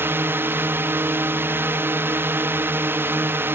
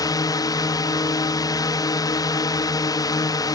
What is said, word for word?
(no speech)